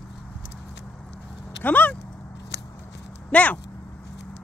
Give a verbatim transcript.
Come on. Now.